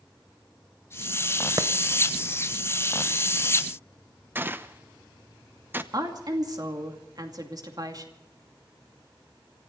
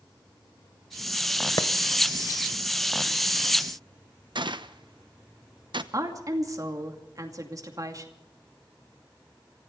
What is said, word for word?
Art and soul, answered Mister Fyshe.